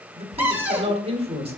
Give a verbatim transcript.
The critics cannot influence